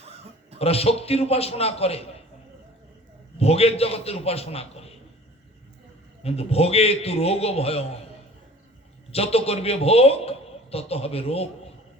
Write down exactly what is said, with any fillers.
ওরা শক্তির উপাসনা করে, ভোগের জগতের উপাসনা করে। কিন্তু ভোগে তু রোগ ভয়, যত করবে ভোগ তত হবে রোগ।